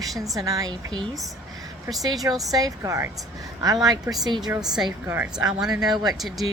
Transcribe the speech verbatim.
and I E Ps. Procedural safeguards. I like procedural safeguards. I want to know what to do